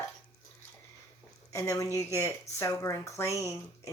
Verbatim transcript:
And then when you get sober and clean,